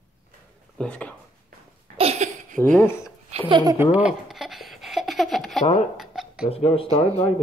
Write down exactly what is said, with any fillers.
Let's go. Let's go, girl. Start. Let's go. Start like this.